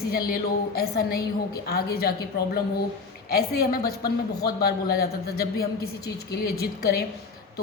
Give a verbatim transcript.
Decision ले लो, ऐसा नहीं हो कि आगे जाके प्रॉब्लम हो। ऐसे हमें बचपन में बहुत बार बोला जाता था। जब भी हम किसी चीज़ के लिए जिद करें